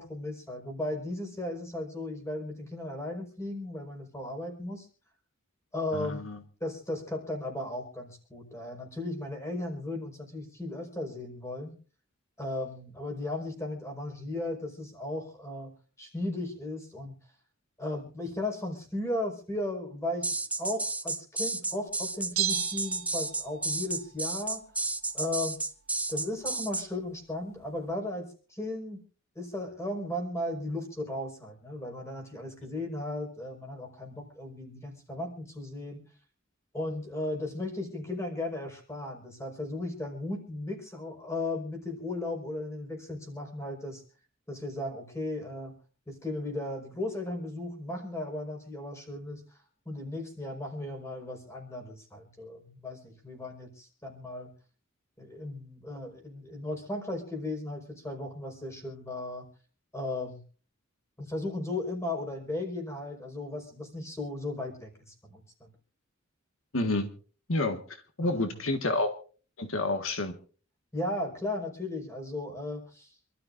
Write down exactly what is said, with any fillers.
Kompromiss halt. Wobei dieses Jahr ist es halt so, ich werde mit den Kindern alleine fliegen, weil meine Frau arbeiten muss. Ähm, das, das klappt dann aber auch ganz gut. Daher natürlich, meine Eltern würden uns natürlich viel öfter sehen wollen. Ähm, aber die haben sich damit arrangiert, dass es auch äh, schwierig ist. Und äh, ich kenne das von früher. Früher war ich auch als Kind oft auf den Philippinen, fast auch jedes Jahr. Äh, das ist auch immer schön und spannend, aber gerade als Kind ist da irgendwann mal die Luft so raus halt, ne? Weil man dann natürlich alles gesehen hat, äh, man hat auch keinen Bock, irgendwie die ganzen Verwandten zu sehen. Und äh, das möchte ich den Kindern gerne ersparen. Deshalb versuche ich da einen guten Mix äh, mit den Urlauben oder den Wechseln zu machen, halt, dass, dass wir sagen, okay, äh, jetzt gehen wir wieder die Großeltern besuchen, machen da aber natürlich auch was Schönes. Und im nächsten Jahr machen wir mal was anderes halt. Äh, weiß nicht, wir waren jetzt dann mal In, äh, in, in Nordfrankreich gewesen, halt für zwei Wochen, was sehr schön war. Ähm, und versuchen so immer, oder in Belgien halt, also was, was nicht so, so weit weg ist von uns dann. Mhm. Ja, aber gut, klingt ja auch, klingt ja auch schön. Ja, klar, natürlich. Also äh,